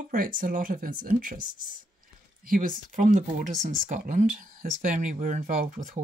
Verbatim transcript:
incorporates a lot of his interests. He was from the borders in Scotland. His family were involved with horse